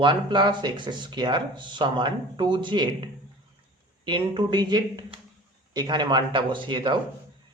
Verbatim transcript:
One plus x square সমান to Z into DZ, এখানে মানটা বসিয়ে দাও।